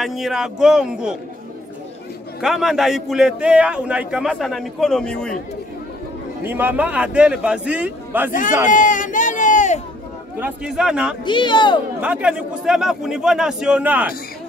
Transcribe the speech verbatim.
Nyiragongo. Kama ndaikuletea unaikamata na mikono miwili. Ni mama Adele Bazi Bazizana. Tunasikizana? Ndio. Maka ni kusema ku niveau national.